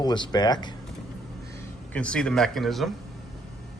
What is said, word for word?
Pull this back. You can see the mechanism.